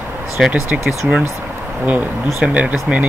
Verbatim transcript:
statistic के students वो दूसरे मेरिट लिस्ट में नहीं